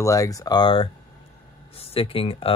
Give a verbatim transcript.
legs are sticking up.